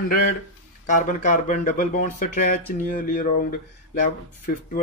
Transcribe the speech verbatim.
hundred carbon carbon double bond stretch nearly around